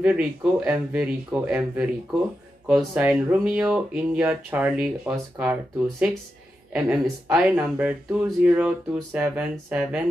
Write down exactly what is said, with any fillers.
Enrico, Enrico, Enrico. Call sign Romeo, India, Charlie, Oscar two six. M M S I number two zero two seven seven.